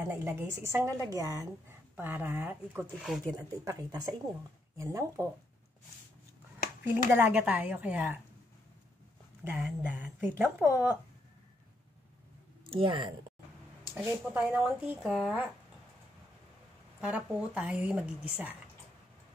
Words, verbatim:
na ilagay sa isang lalagyan para ikot-ikutin at ipakita sa inyo. Yan lang po. Feeling dalaga tayo kaya dahan-dahan. Wait lang po. Yan. Lagay po tayo ng mantika para po tayo'y magigisa.